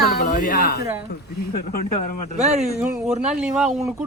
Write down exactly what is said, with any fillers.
ஒரு நாள் நீ வா உனக்கு